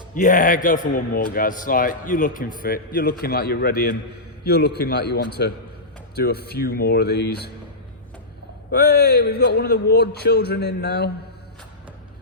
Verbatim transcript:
Yeah, go for one more, Gaz. Like, you're looking fit, you're looking like you're ready, and you're looking like you want to do a few more of these. Hey, we've got one of the ward children in now.